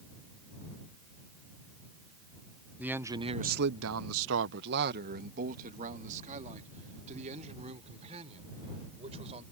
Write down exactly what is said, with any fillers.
The engineer slid down the starboard ladder and bolted round the skylight to the engine room companion, which was on